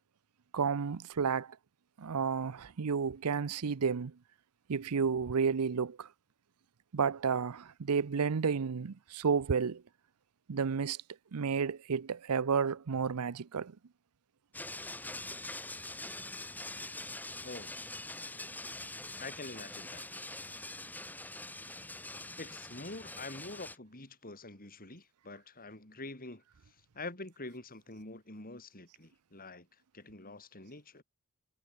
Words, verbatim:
Camouflage. Uh, you can see them if you really look, but uh, they blend in so well. The mist made it ever more magical. Oh, I can imagine that. It's more, I'm more of a beach person usually, but I'm craving, I've been craving something more immersed lately, like getting lost in nature.